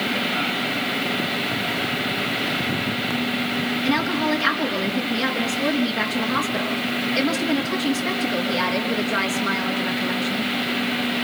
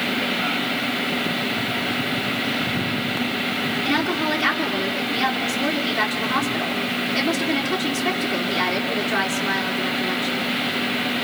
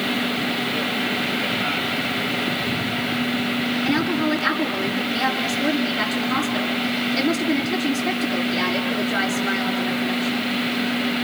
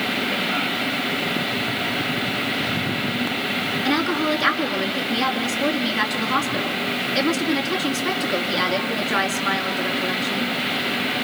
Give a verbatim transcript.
An alcoholic Appleboy picked me up and escorted me back to the hospital. It must have been a touching spectacle, he added, with a dry smile.